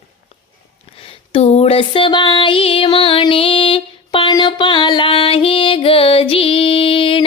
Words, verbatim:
तुळसबाई म्हणे पानपाला हे गजीण,